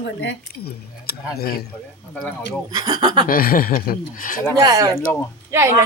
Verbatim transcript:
เหมือนเนี่ยท่านคิดหมดเลยมันกำลังเอาลงกำลังเอาเสียงลงใหญ่เลย